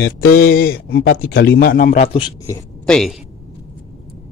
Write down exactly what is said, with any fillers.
T empat tiga lima enam ratus E T.